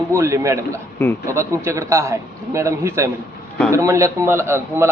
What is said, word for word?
बोलले मॅडमला, बाबा तुमच्याकडे काय आहे? मॅडम हीच आहे म्हणजे. तर म्हणल्या तुम्हाला तुम्हाला